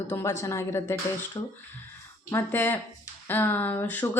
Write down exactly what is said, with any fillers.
ತುಂಬ ಚೆನ್ನಾಗಿರುತ್ತೆ ಟೇಸ್ಟು. ಮತ್ತು ಶುಗರ್